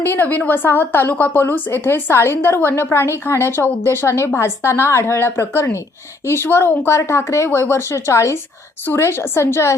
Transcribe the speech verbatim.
नवीन वसाहत तालुका पलूस येथे साळींदर वन्यप्राणी खाण्याच्या उद्देशाने भाजताना आढळल्याप्रकरणी ईश्वर ओंकार ठाकरे वय वर्ष चाळीस, सुरेश संजय